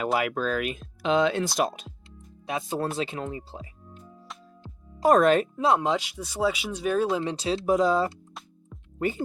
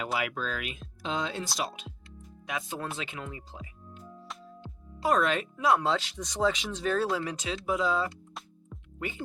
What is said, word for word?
library uh, installed. That's the ones I can only play. Alright, not much. The selection's very limited, but uh, we can